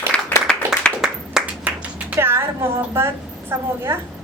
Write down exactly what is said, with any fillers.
प्यार मोहब्बत सब हो गया।